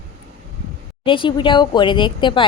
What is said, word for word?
রেসিপিটাও করে দেখতে পারেন।